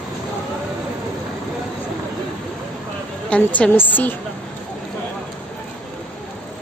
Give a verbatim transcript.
Intimacy.